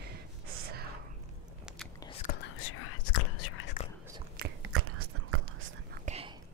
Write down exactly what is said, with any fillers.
So just close your eyes, close your eyes, close. Close them, close them, okay?